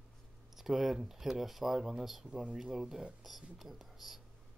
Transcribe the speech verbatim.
Let's go ahead and hit F five on this. We'll go and reload that, see what that does.